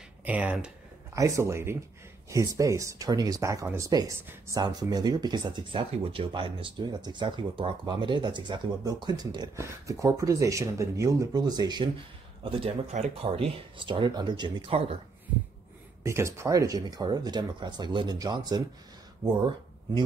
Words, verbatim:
and isolating his base, turning his back on his base. Sound familiar? Because that's exactly what Joe Biden is doing. That's exactly what Barack Obama did. That's exactly what Bill Clinton did. The corporatization and the neoliberalization of the Democratic Party started under Jimmy Carter. Because prior to Jimmy Carter, the Democrats like Lyndon Johnson were